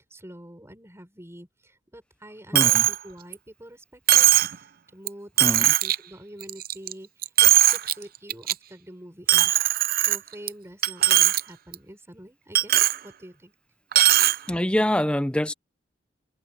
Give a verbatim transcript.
slow and heavy, but I understood Hmm. why people respect it. The mood, the Hmm. message about humanity, it sticks with you after the movie ends. So fame does not always happen instantly, I guess. What do you think? Uh, Yeah, um, that's